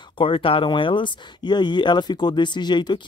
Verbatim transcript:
cortaram elas e aí ela ficou desse jeito aqui.